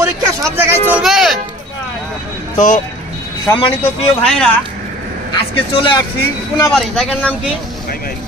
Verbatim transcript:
পরীক্ষা সব জায়গায় চলবে। তো সম্মানিত প্রিয় ভাইরা, আজকে চলে আসছি কোনাবাড়ি, জায়গার নাম কি?